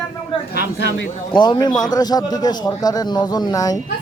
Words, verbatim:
কওমি মাদ্রাসার দিকে সরকারের নজর নাই।